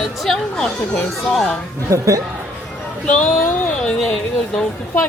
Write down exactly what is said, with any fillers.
취한 것 같아 벌써. 너 이제 이걸 너무 급하게